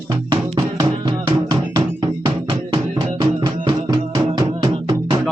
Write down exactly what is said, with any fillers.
(no speech)